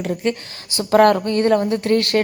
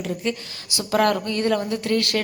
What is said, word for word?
இருக்குது, சூப்பராக இருக்கும். இதில் வந்து த்ரீ ஷேட்